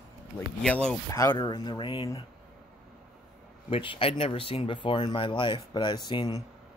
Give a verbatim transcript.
like yellow powder in the rain, which I'd never seen before in my life, but I've seen